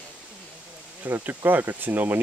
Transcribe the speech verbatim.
Täällä on tykkä aika, että siinä on